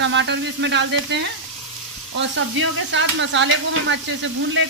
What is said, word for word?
टमाटर भी इसमें डाल देते हैं और सब्जियों के साथ मसाले को हम अच्छे से भून लेते हैं।